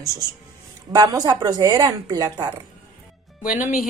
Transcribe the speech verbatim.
Vamos a proceder a emplatar. Bueno, mi gente,